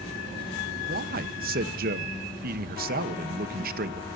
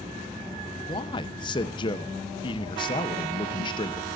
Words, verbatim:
"Why?" said Joe, eating her salad and looking straight before her.